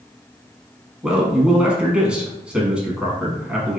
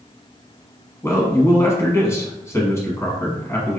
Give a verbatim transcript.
"Well, you will after this," said Mister Crocker, happily.